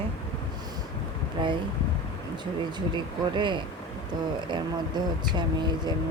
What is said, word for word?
প্রায় ঝুরি ঝুরি করে, তো এর মধ্যে হচ্ছে আমি এই যে